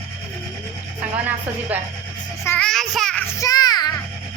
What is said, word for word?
ସାଙ୍ଗମାନେ ଆସ ଯିବା।